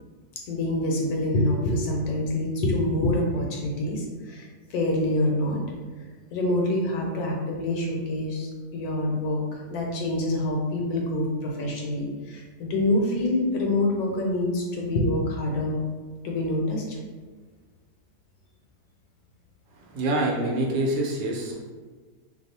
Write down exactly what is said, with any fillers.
Being visible in an office sometimes leads to more opportunities, fairly or not. Remotely, you have to actively showcase your work. That changes how people grow professionally. Do you feel a remote worker needs to be work harder to be noticed? Yeah, in many cases, yes.